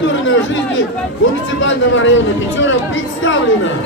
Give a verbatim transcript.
Жизни муниципального района Печора представлена.